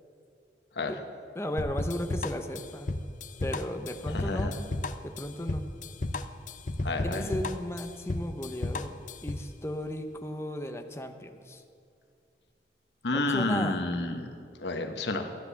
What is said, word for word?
A ver. No, bueno, lo más seguro es que se la sepa. Pero de pronto Ajá. no. De pronto no. A ver, ¿Quién a es ver. el máximo goleador histórico de la Champions? Opción A. Mm, a ver, opción A.